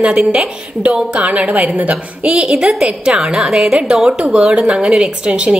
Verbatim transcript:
എന്നതിന്റെ ഡോക്ക് ആണ് വരുന്നത്. ഈ ഇത് തെറ്റാണ്. അതായത് ഡോട്ട് വേർഡ് എന്ന് അങ്ങനെ ഒരു എക്സ്റ്റൻഷൻ